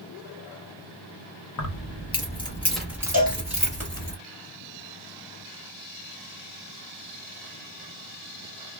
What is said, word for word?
(no speech)